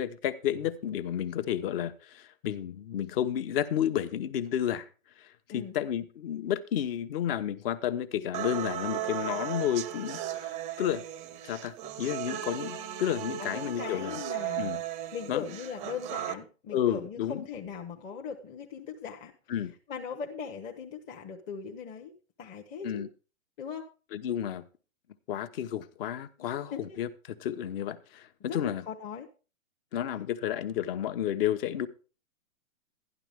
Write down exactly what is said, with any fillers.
Cái cách dễ nhất để mà mình có thể, gọi là, mình mình không bị dắt mũi bởi những cái tin tức giả. Thì Ừm. tại vì, ừm, bất kỳ lúc nào mình quan tâm đến kể cả đơn giản là một cái nón thôi cũng tức là, sao ta, ý là những có những tức là những cái mà, như kiểu là ừm, Mình nó tưởng như là đơn giản, mình ừ, tưởng như không đúng. thể nào mà có được những cái tin tức giả, Ừm. mà nó vẫn đẻ ra tin tức giả được từ những cái đấy, tài thế Ừm. chứ, đúng không? Nói chung là quá kinh khủng, quá quá khủng khiếp, thật sự là như vậy. Nói Rất chung là là khó nói. nó là một cái thời đại, như kiểu là, mọi người đều chạy đua